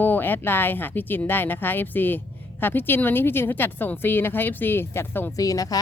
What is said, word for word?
โอ้แอดไลน์หาพี่จินได้นะคะ เอฟ ซี ค่ะพี่จินวันนี้พี่จินเขาจัดส่งฟรีนะคะ เอฟ ซี จัดส่งฟรีนะคะ